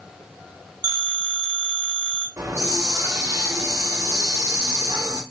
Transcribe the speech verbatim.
(no speech)